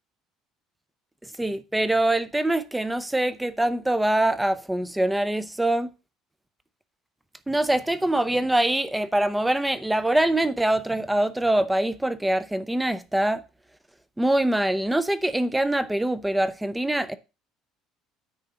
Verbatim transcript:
Sí, pero el tema es que no sé qué tanto va a funcionar eso. No sé, estoy como viendo ahí eh, para moverme laboralmente a otro, a otro país porque Argentina está muy mal. No sé qué, en qué anda Perú, pero Argentina